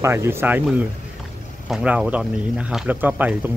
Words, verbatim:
ป่าอยู่ซ้ายมือของเราตอนนี้นะครับแล้วก็ไปตรง